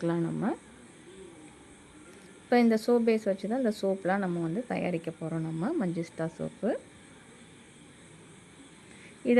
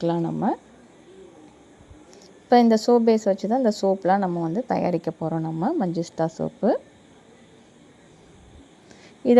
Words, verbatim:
எடுத்துக்கலாம் நம்ம. இப்போ இந்த சோப் பேஸ் வச்சு தான் இந்த சோப்லாம் நம்ம வந்து தயாரிக்க போகிறோம் நம்ம மஞ்சிஸ்டா சோப்பு. இதை